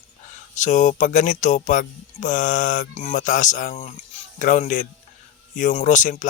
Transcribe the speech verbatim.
So pag ganito, pag, pag mataas ang grounded, yung rosin